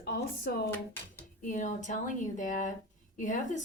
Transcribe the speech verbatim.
also, you know, telling you that you have this